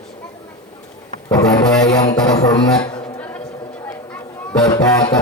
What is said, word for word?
Kepada yang terhormat Bapak